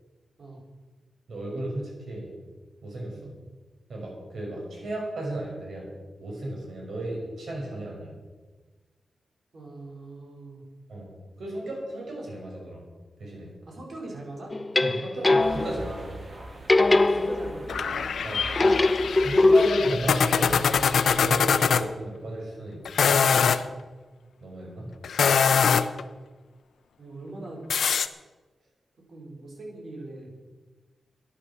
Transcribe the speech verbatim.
어. 너 얼굴은 솔직히 못생겼어. 그냥 막 그 막 최악까지는 아닌데 그냥 못생겼어. 그냥 너의 취향이 전혀 아니야. 어. 어. 그 성격 성격은 잘 맞아 너랑 대신에. 아, 성격이 잘 맞아? 응, 성격은 둘 다 잘 맞아. 둘다 잘 맞아. 이거까지는 못 받을 수는 있고. 너무했나? 아니, 얼마나 조금 못생기길래